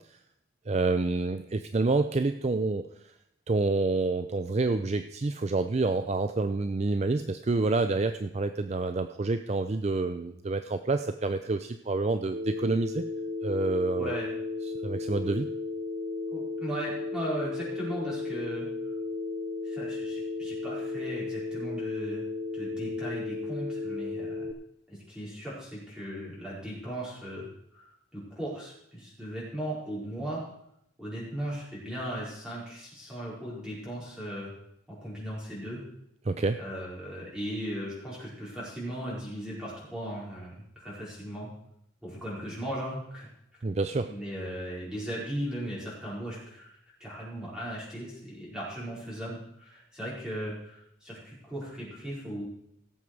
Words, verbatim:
Hem et finalement, quel est ton ton ton vrai objectif aujourd'hui en à rentrer dans le m minimalisme? Est-ce que voilà, derrière, tu me parlais peut-être d'un d'un projet que tu as envie de de mettre en place, ça te permettrait aussi probablement de d'économiser, heu, Ouais. c avec ce mode de vie? O mouais, ouais, ouais, exactement parce que ça, j'ai j'ai j'ai pas fait exactement de de détails des comptes, mais heu, ce qui est sûr, c'est que la dépense, heu, de courses plus de vêtements au mois, honnêtement, je fais bien cinq six cents euros de dépenses, heu, en combinant ces deux, OK. heu et heu, je pense que je peux facilement diviser par trois, hein, heu, très facilement. Bon, faut quand même que je mange, hein, Bien sûr. mais heu, les habits, même, il y a certains mois, je peux carrément rien acheter, c'est largement faisable. C'est vrai que circuit court, friperie, faut